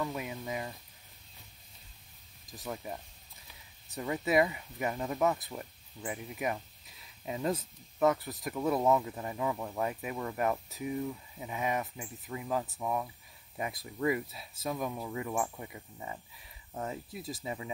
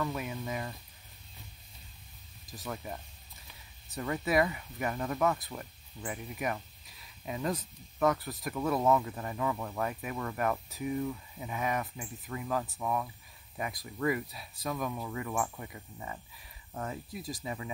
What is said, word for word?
firmly in there, just like that. So right there, we've got another boxwood ready to go. And those boxwoods took a little longer than I normally like. They were about two and a half, maybe three months long to actually root. Some of them will root a lot quicker than that. Uh, you just never know.